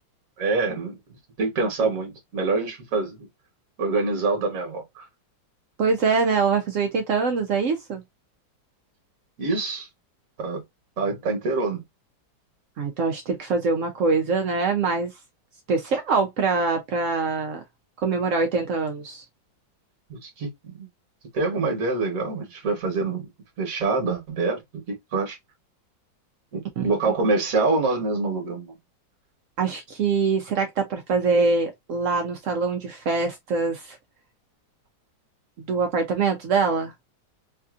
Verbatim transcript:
É, tem que pensar muito. Melhor a gente fazer, organizar o da minha avó. Pois é, né? Ela vai fazer oitenta anos, é isso? Isso, tá, tá, tá inteirona. Ah, então acho que tem que fazer uma coisa, né, mais especial para para comemorar oitenta anos. Mas que, tu tem alguma ideia legal? A gente vai fazendo fechado, aberto? O que que tu acha? Um local comercial ou nós mesmos alugamos? Acho que será que dá para fazer lá no salão de festas do apartamento dela?